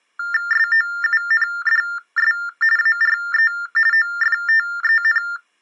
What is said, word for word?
(no speech)